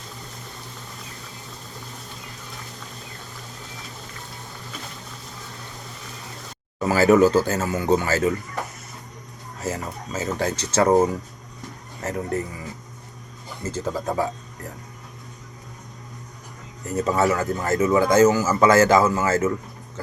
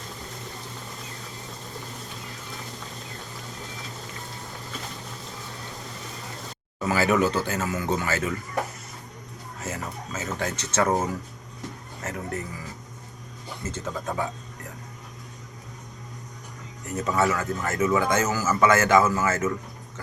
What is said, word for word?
So mga idol, luto tayo ng munggo mga idol. Ayan o, mayroon tayong chicharon, mayroon ding medyo taba-taba. Ayan. Yan yung pangalo natin mga idol. Wala tayong ampalaya dahon mga idol.